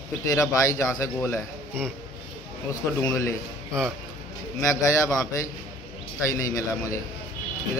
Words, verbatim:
कि तेरा भाई जहाँ से गोल है उसको ढूंढ ले। हाँ। मैं गया वहाँ पे, कहीं नहीं मिला मुझे।